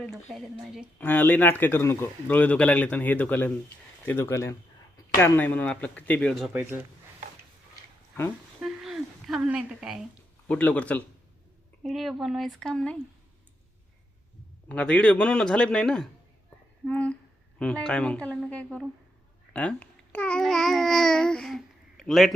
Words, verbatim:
हा लई नाटकं करू नको. डोळे दुखायला लागले तर हे दुखायला ते दुखायला काम नाही म्हणून आपलं किती वेळ झोपायचं. हा काम नाही तर काय. उठ लवकर चल. व्हिडिओ बनवायचं काम नाही. मग आता व्हिडिओ बनवणं झालेच नाही ना. मग काय मग त्याला मी काय करू. लाईट